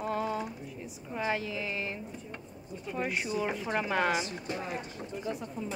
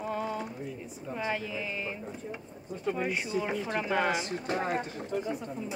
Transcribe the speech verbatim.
Oh, she's crying. For sure, for a man. Because of a man.